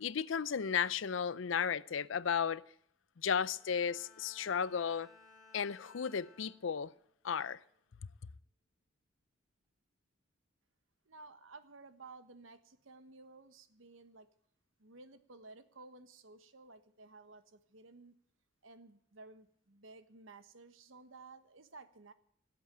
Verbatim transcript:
it becomes a national narrative about justice, struggle, and who the people are. Now, I've heard about the Mexican murals being like really political and social, like they have lots of hidden and very big messages on that. Is that connected?